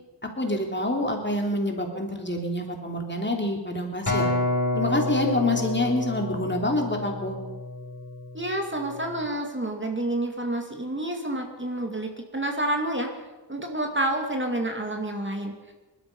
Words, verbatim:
Aku jadi tahu apa yang menyebabkan terjadinya fatamorgana di padang pasir. Terima kasih ya informasinya, ini sangat berguna banget buat aku. Ya, sama-sama. Semoga dengan informasi ini semakin menggelitik penasaranmu ya untuk mau tahu fenomena alam yang lain.